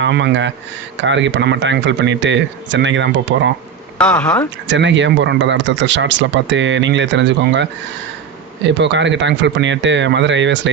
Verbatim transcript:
ஆமாங்க, காருக்கு இப்போ நம்ம டேங்க் ஃபில் பண்ணிவிட்டு சென்னைக்கு தான் போக போகிறோம். ஆஹா, சென்னைக்கு ஏன் போகிறோன்றதை அடுத்த ஷார்ட்ஸில் பார்த்து நீங்களே தெரிஞ்சுக்கோங்க. இப்போ காருக்கு டேங்க் ஃபில் பண்ணிவிட்டு மதுரை ஹைவேஸில்